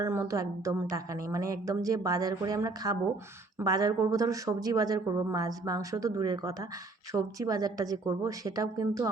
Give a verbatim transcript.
মতো একদম টাকা নেই, মানে একদম যে বাজার করে আমরা খাবো, বাজার করবো ধরো সবজি বাজার করবো, মাছ মাংস তো দূরের কথা, সবজি বাজারটা যে করবো সেটাও কিন্তু